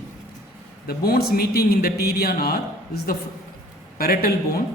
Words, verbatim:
The bones meeting in the pterion are, this is the parietal bone,